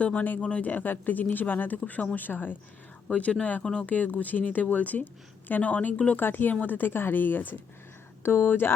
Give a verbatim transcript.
তো মানে কোনো একটা জিনিস বানাতে খুব সমস্যা হয়, ওই জন্য এখন ওকে গুছিয়ে নিতে বলছি, কেন অনেকগুলো কাঠি এর মধ্যে থেকে হারিয়ে গেছে। তো